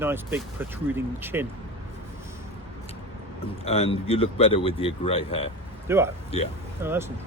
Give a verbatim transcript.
Nice big protruding chin. And you look better with your grey hair. Do I? Yeah. Oh, that's